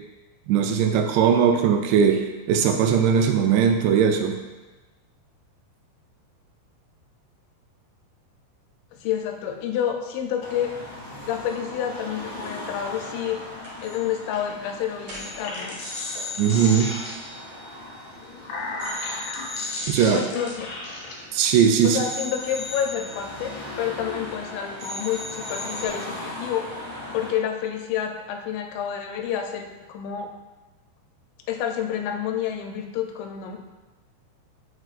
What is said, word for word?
no se sienta cómodo con lo que está pasando en ese momento y eso. Sí, exacto. Y yo siento que la felicidad también se puede traducir en un estado de placer o bienestar. Uh-huh. O sea, no sé. Sí, sí, o sea, sí. Siento que puede ser parte, pero también puede ser algo como muy superficial y subjetivo, porque la felicidad al fin y al cabo debería ser como estar siempre en armonía y en virtud con uno